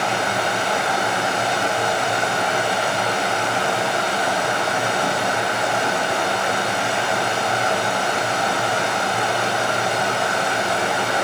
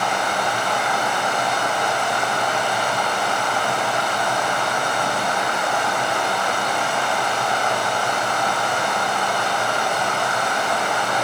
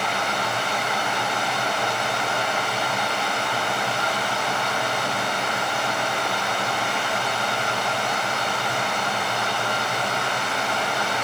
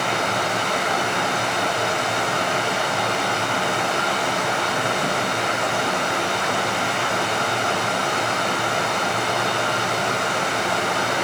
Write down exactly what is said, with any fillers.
(no speech)